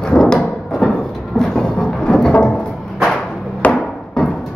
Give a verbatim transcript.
(no speech)